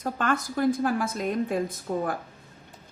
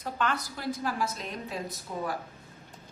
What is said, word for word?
So past గురించి మనం అసలు ఏం తెలుసుకోవాలి.